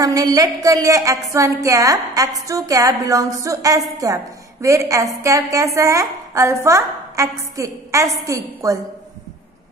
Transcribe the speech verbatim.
हमने लेट कर लिया x one cap x to cap belongs to S cap, where S cap कैसा है, अल्फा एक्स के एस के इक्वल।